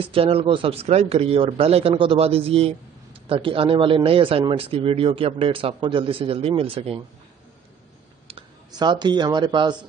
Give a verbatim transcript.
इस चैनल को सब्सक्राइब करिए और बेल आइकन को दबा दीजिए ताकि आने वाले नए असाइनमेंट्स की वीडियो की अपडेट्स आपको जल्दी से जल्दी मिल सकें। साथ ही हमारे पास